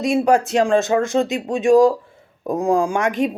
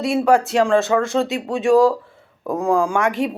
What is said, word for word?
দিন পাচ্ছি আমরা, সরস্বতী পুজো, মাঘী